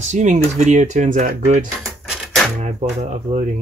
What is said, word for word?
Assuming this video turns out good and I bother uploading